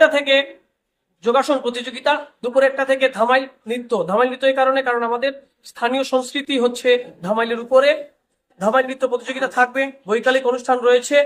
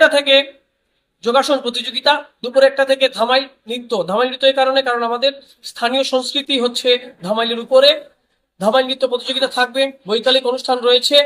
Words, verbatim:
থেকে যোগাসন প্রতিযোগিতা, দুপুর একটা থেকে ধামাইল নৃত্য। ধামাইল নৃত্য এই কারণে কারণ আমাদের স্থানীয় সংস্কৃতি হচ্ছে ধামাইলের উপরে। ধামাইল নৃত্য প্রতিযোগিতা থাকবে, বৈকালিক অনুষ্ঠান রয়েছে।